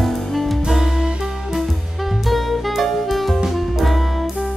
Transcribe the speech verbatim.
(no speech)